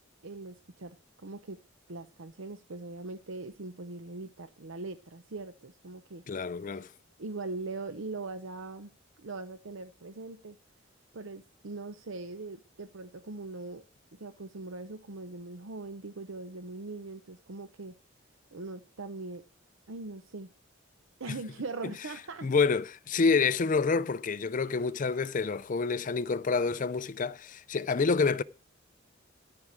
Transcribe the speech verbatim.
el escuchar como que las canciones, pues obviamente es imposible evitar la letra, ¿cierto? Es como que Claro, claro. igual lo, lo vas a, lo vas a tener presente, pero es, no sé, de, de pronto como uno se acostumbra a eso como desde muy joven, digo yo, desde muy niño, entonces como que uno también, ay, no sé, qué horror. Bueno, sí, es un horror porque yo creo que muchas veces los jóvenes han incorporado esa música. Sí, a mí lo que me